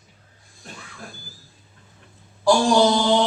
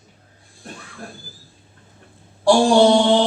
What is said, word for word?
Allah